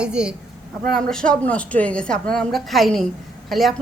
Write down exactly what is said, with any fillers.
এই যে আপনার আমরা সব নষ্ট হয়ে গেছে, আপনারা আমরা খাইনি, খালি